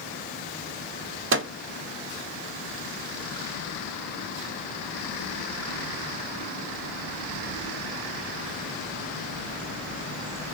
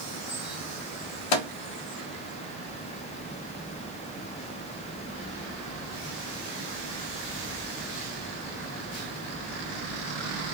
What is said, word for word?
(no speech)